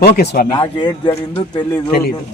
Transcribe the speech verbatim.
Okay స్వామి. నాకేం జరిగిందో తెలీదు.